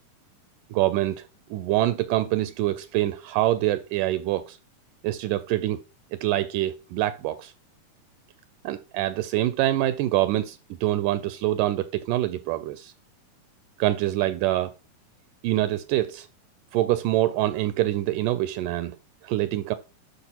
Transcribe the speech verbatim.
Government want the companies to explain how their A I works instead of treating it like a black box. And at the same time, I think governments don't want to slow down the technology progress. Countries like the United States focus more on encouraging the innovation and letting co-